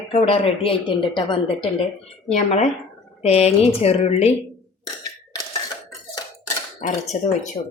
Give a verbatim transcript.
ഒക്കെ ഇവിടെ റെഡി ആയിട്ടുണ്ട് കേട്ടോ, വന്നിട്ടുണ്ട്. ഇനി നമ്മളെ തേങ്ങയും ചെറുള്ളി അരച്ചത് ഒഴിച്ചു കൊടുക്കും.